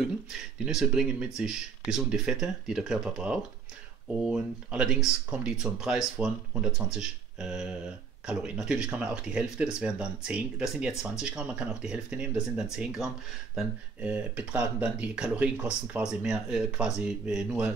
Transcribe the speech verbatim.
Die Nüsse bringen mit sich gesunde Fette, die der Körper braucht. Und allerdings kommen die zum Preis von hundertzwanzig äh, Kalorien. Natürlich kann man auch die Hälfte, das wären dann zehn, das sind jetzt zwanzig Gramm, man kann auch die Hälfte nehmen, das sind dann zehn Gramm, dann äh, betragen dann die Kalorienkosten quasi mehr, äh, quasi äh, nur